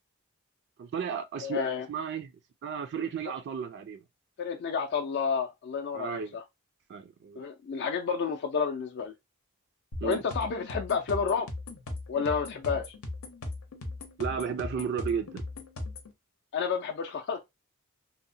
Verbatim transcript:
كان طالع اسم آه. اسمها ايه؟ اسمها فرقه ناجي عطا الله تقريبا. فرقه ناجي عطا الله، الله ينور عليك. صح ايوه، من الحاجات برضو المفضله بالنسبه لي. طب انت صاحبي بتحب افلام الرعب ولا ما بتحبهاش؟ لا بحب افلام الرعب جدا. انا ما بحبهاش خالص.